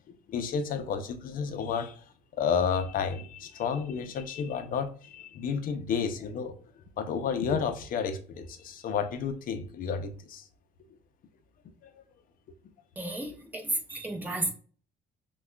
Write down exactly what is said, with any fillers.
patience and consequences over uh, time. Strong relationships are not built in days, you know, but over years of shared experiences. So, what did you think regarding this? Okay, it's interesting.